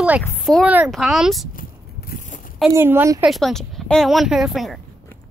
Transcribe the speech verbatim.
like four hundred pounds, and then one her sponge, and then one her finger.